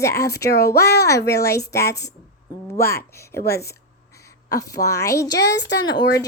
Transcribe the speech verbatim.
After a while, I realized that's what it was. A fly, just an ordinary